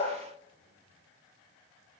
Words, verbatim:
(no speech)